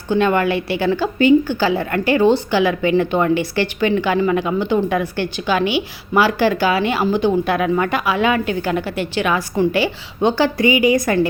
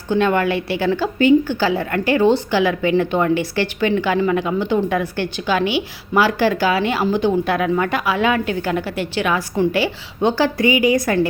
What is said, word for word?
రాసుకునే వాళ్ళైతే కనుక పింక్ కలర్ అంటే రోజ్ కలర్ పెన్నుతో అండి, స్కెచ్ పెన్ కానీ మనకు అమ్ముతూ ఉంటారు, స్కెచ్ కానీ మార్కర్ కానీ అమ్ముతూ ఉంటారనమాట. అలాంటివి కనుక తెచ్చి రాసుకుంటే ఒక త్రీ డేస్ అండి